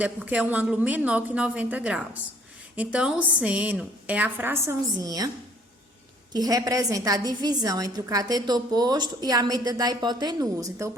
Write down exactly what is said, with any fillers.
é porque é um ângulo menor que noventa graus. Então, o seno é a fraçãozinha que representa a divisão entre o cateto oposto e a medida da hipotenusa. Então,